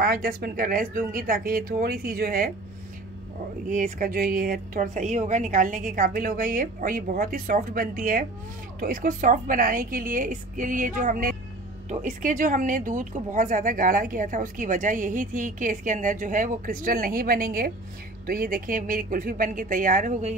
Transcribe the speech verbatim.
पाँच दस मिनट का रेस्ट दूंगी ताकि ये थोड़ी सी जो है ये इसका जो ये है थोड़ा सा ये होगा, निकालने के काबिल होगा ये। और ये बहुत ही सॉफ्ट बनती है। तो इसको सॉफ्ट बनाने के लिए इसके लिए जो हमने तो इसके जो हमने दूध को बहुत ज़्यादा गाढ़ा किया था उसकी वजह यही थी कि इसके अंदर जो है वो क्रिस्टल नहीं बनेंगे। तो ये देखें मेरी कुल्फ़ी बन के तैयार हो गई।